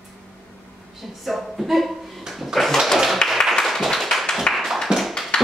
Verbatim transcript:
Все.